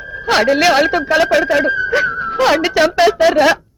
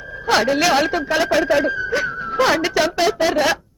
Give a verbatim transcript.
ఆడలే వాళ్ళతో కలపడతాడు, వాడిని చంపేస్తారా?